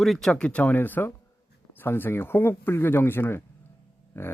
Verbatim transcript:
뿌리찾기 차원에서 산성의 호국불교 정신을